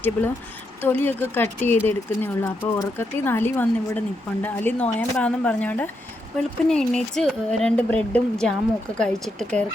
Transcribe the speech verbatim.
Vegetable തൊലിയൊക്കെ cut ചെയ്തെടുക്കുന്നേ ഉള്ളൂ. അപ്പോൾ ഉറക്കത്തിൽ നിന്ന് അലി വന്ന് ഇവിടെ നിൽപ്പുണ്ട്. അലി നോയമ്പാന്നും പറഞ്ഞുകൊണ്ട് വെളുപ്പിനെ എണ്ണീച്ച് രണ്ട് ബ്രെഡും ജാമും ഒക്കെ കഴിച്ചിട്ട് കയറി